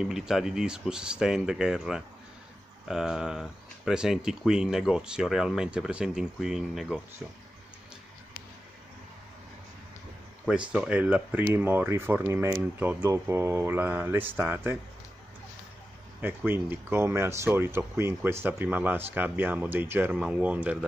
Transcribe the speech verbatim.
disponibilità di discus, stand care eh, presenti qui in negozio, realmente presenti qui in negozio. Questo è il primo rifornimento dopo l'estate e quindi, come al solito, qui in questa prima vasca abbiamo dei German Wonder da